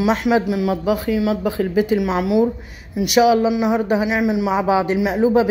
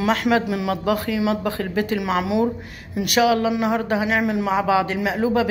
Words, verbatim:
ام احمد من مطبخي مطبخ البيت المعمور. ان شاء الله النهارده هنعمل مع بعض المقلوبه